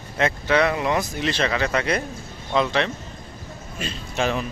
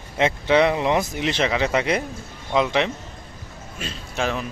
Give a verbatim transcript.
একটা লঞ্চ ইলিশা ঘাটে থাকে অল টাইম, কারণ